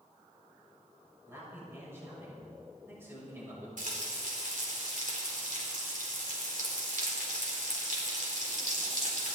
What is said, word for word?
laughing and shouting. Nick soon came up with